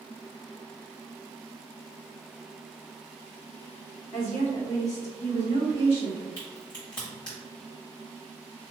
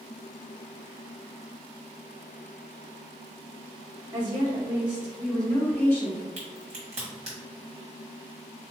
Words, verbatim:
As yet, at least, he was no patient.